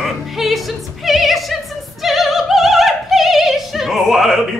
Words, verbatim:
Patience, patience, and still more patience. Oh, I'll be